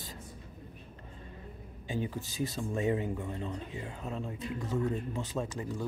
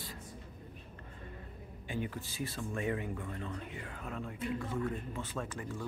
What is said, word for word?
And you could see some layering going on here. I don't know if you glued it, most likely glued.